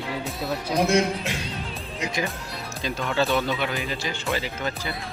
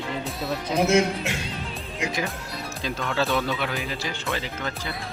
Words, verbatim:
দেখতে পাচ্ছেন, কিন্তু হঠাৎ অন্ধকার হয়ে গেছে, সবাই দেখতে পাচ্ছেন।